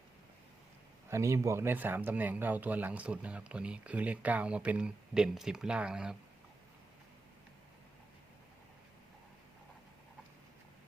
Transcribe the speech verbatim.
อันนี้บวกได้สามตำแหน่งก็เอาตัวหลังสุดนะครับตัวนี้คือเลขเก้ามาเป็นเด่นสิบล่างนะครับ